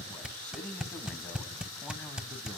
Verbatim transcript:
sitting at the window in the corner of the room.